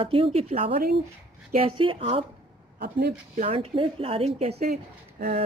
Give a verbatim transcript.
बताती हूँ कि फ्लावरिंग कैसे आप अपने प्लांट में फ्लावरिंग कैसे